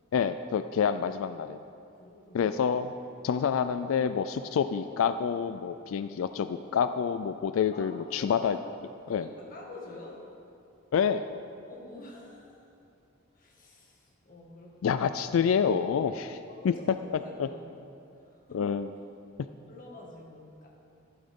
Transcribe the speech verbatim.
예, 그 계약 마지막 날에. 그래서 정산하는데 뭐 숙소비 까고 뭐 비행기 어쩌고 까고 뭐 모델들 뭐 주마다 예, 어, 그러니까 깐 거줘요? 예, 어, 어, 어, 그렇구나. 양아치들이에요. 어, 저는 못하죠. 음. 몰라가지고. 그러니까